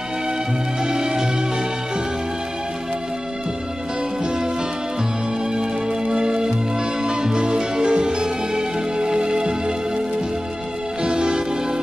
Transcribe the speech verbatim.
(no speech)